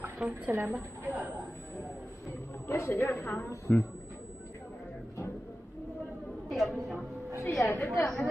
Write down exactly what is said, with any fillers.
嗯，起来吧。别使劲扛。嗯。这个不行，视野这这还是。